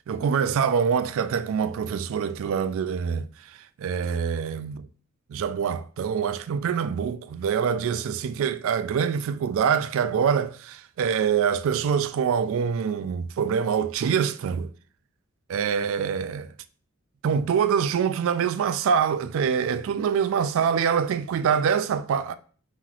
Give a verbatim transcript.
Eu conversava ontem que até com uma professora aqui lá de é, Jaboatão, acho que no Pernambuco. Daí ela disse assim que a grande dificuldade é que agora é, as pessoas com algum problema autista é, estão todas juntas na mesma sala, é, é tudo na mesma sala e ela tem que cuidar dessa parte.